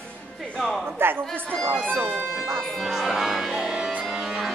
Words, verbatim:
No. Non dai con questo coso. Basta.